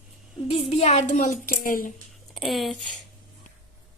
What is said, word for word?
Biz bir yardım alıp gelelim. Evet.